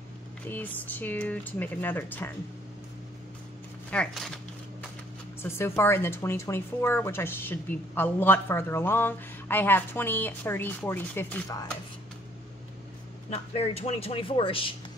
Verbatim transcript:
these two to make another ten. All right. So, so far in the twenty twenty-four, which I should be a lot farther along, I have twenty, thirty, forty, fifty-five. Not very twenty twenty-four-ish.